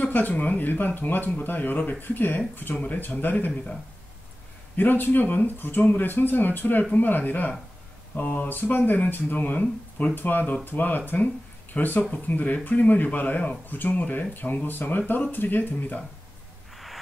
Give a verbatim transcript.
충격하중은 일반 동하중보다 여러 배 크게 구조물에 전달이 됩니다. 이런 충격은 구조물의 손상을 초래할 뿐만 아니라 어, 수반되는 진동은 볼트와 너트와 같은 결석 부품들의 풀림을 유발하여 구조물의 견고성을 떨어뜨리게 됩니다.